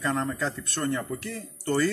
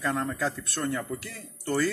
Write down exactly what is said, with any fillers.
κάναμε κάτι ψώνια από εκεί, το